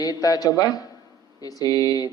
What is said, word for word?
Kita coba isi